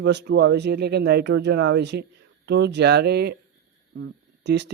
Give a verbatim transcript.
વસ્તુ આવે છે એટલે કે નાઇટ્રોજન આવે છે. તો જ્યારે ત્રીસ